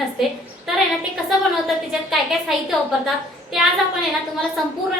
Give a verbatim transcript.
असते. तर आहे ना ते कसं बनवतात, त्याच्यात काय काय साहित्य वापरतात ते आज आपण आहे ना तुम्हाला संपूर्ण